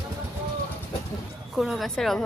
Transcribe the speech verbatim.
কোনো গাছের অভাব